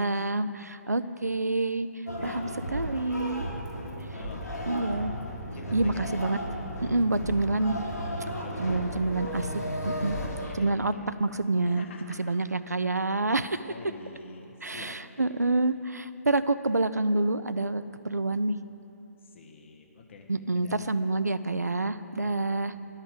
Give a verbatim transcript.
Oke, paham sekali. Iya. Iya, makasih banget, mhm, buat cemilan cemilan-cemilan asik, mhm, cemilan otak maksudnya. Makasih banyak ya, Kak, ya. Oke, siap. Heeh. Entar aku ke belakang dulu, ada keperluan nih. Sip, oke. Mhm, entar sambung lagi ya, Kak, ya. Dah.